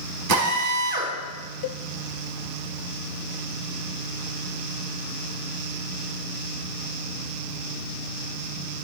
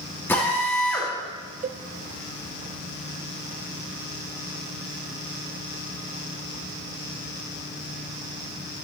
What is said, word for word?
(no speech)